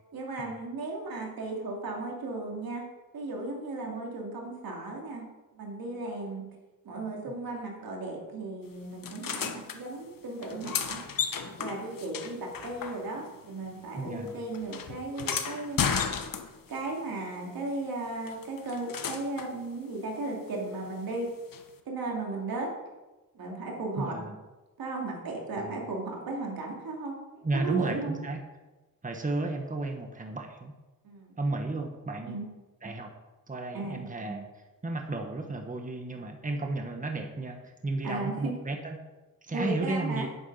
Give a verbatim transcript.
Nhưng mà nếu mà tùy thuộc vào môi trường nha, ví dụ giống như là môi trường công sở nè, mình đi làm mọi người xung quanh mặc đồ đẹp thì mình cũng phải giống tương tự là đi chị đi bạch ti rồi đó, thì mình phải ưu tiên được cái cái cái mà cái cái cơ cái, cái gì ta cái lịch trình mà mình đi, cái nơi mà mình đến mình phải phù hợp, phải không? Mặc đẹp là phải phù hợp với hoàn cảnh, phải không? Dạ đúng rồi, chính xác. Hồi xưa em có quen một thằng bạn ừ. ở Mỹ luôn, bạn ừ. đại học qua đây à. Em thề nó mặc đồ rất là vô duyên nhưng mà em công nhận là nó đẹp nha, nhưng đi đâu cũng một vét đó, chả hiểu để làm gì.